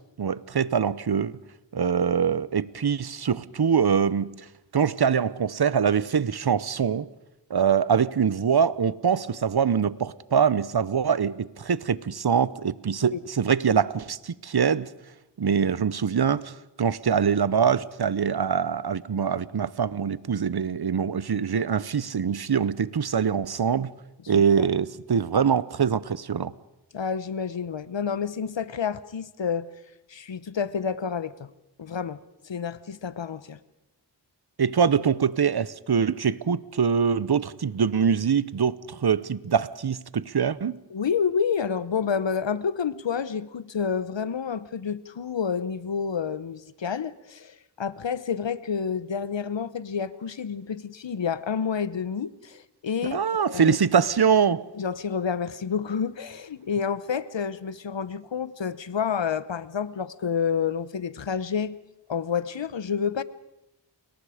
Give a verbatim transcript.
Ouais, très talentueux. Euh, et puis surtout, euh, quand j'étais allé en concert, elle avait fait des chansons euh, avec une voix. On pense que sa voix ne porte pas, mais sa voix est, est très très puissante. Et puis c'est c'est vrai qu'il y a l'acoustique qui aide, mais je me souviens quand j'étais allé là-bas, j'étais allé à- avec ma, avec ma femme, mon épouse et, mes, et mon, j'ai j'ai un fils et une fille. On était tous allés ensemble Super. et c'était vraiment très impressionnant. Ah, j'imagine, ouais. Non, non, mais c'est une sacrée artiste. euh, je suis tout à fait d'accord avec toi. Vraiment. C'est une artiste à part entière. Et toi, de ton côté, est-ce que tu écoutes euh, d'autres types de musique, d'autres types d'artistes que tu aimes? Oui, oui, oui. Alors, bon, bah, bah, un peu comme toi, j'écoute euh, vraiment un peu de tout au niveau euh, musical. Après, c'est vrai que dernièrement, en fait, j'ai accouché d'une petite fille il y a un mois et demi. Et Ah, félicitations! gentil Robert, merci beaucoup. Et en fait, euh, je me suis rendu compte, euh, tu vois, euh, par exemple, lorsque l'on fait des trajets en voiture, je veux pas